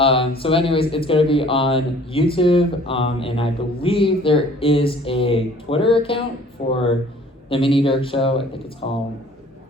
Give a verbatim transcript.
Um, so anyways, it's going to be on YouTube, um, and I believe there is a Twitter account for the Mini Dirk Show. I think it's called